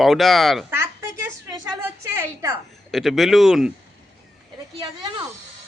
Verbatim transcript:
Powder, তার থেকে special হচ্ছে এইটা, এটা বেলুন। এটা কি আছে জানো?